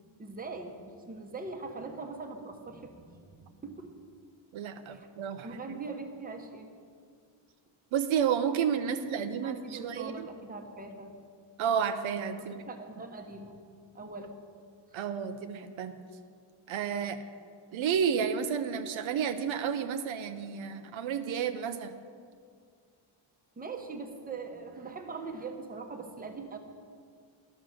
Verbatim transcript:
ازاي ازاي حفلاتها مثلا ما تأثرش فيكي؟ لا بصراحة يعني. نغني يا بنتي عشقي. بصي هو ممكن من الناس القديمة دي نانسي شوية. عجرم اكيد عارفاها. اه عارفاها دي بحبها. بتاعت انغام قديمة اولا. اه دي بحبها. آه ليه يعني مثلا مش أغاني قديمة قوي مثلا يعني آه، عمرو دياب مثلا. ماشي بس آه، بحب عمرو دياب بصراحة بس القديم قوي.